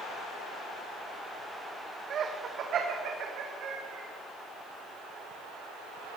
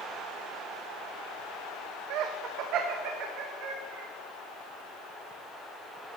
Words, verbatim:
(no speech)